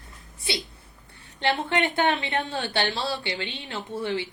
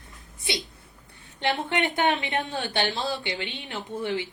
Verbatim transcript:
Sí, la mujer estaba mirando de tal modo que Brie no pudo evitar